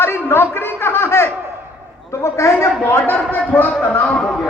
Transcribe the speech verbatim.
हमारी नौकरी कहां है? तो वो कहेंगे बॉर्डर पे थोड़ा तनाव हो गया।